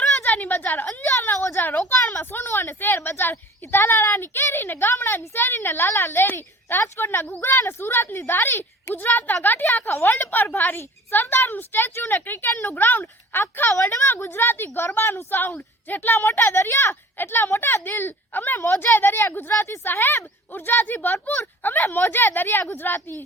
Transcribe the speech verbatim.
તળાજાની બજાર, અંજારના ઓજાર, રોકાણમાં સોનું અને શેર બજાર, તાલાળાની કેરી ને ગામડાની શેરી ને લાલા લેરી, રાજકોટના ઘૂઘરા ને સુરતની ધારી, ગુજરાતના ગાંઠિયા આખા વર્લ્ડ પર ભારી, સરદારનું સ્ટેચ્યુ ને ક્રિકેટનું ગ્રાઉન્ડ, આખા વર્લ્ડમાં ગુજરાતી ગરબાનું સાઉન્ડ, જેટલા મોટા દરિયા એટલા મોટા દિલ, અમે મોજે દરિયા ગુજરાતી સાહેબ, ઉર્જાથી ભરપૂર અમે મોજે દરિયા ગુજરાતી।